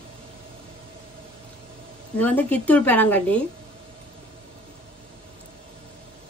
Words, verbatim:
இது வந்து கித்தூள் பெனங்கட்டி.